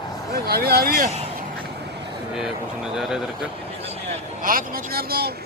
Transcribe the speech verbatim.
ये कुछ नज़ारे इधर के हाथ मत कर दो।